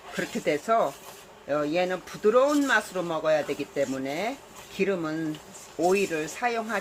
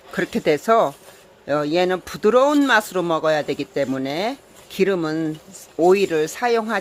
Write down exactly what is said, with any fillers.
그렇게 돼서 얘는 부드러운 맛으로 먹어야 되기 때문에 기름은 오일을 사용하지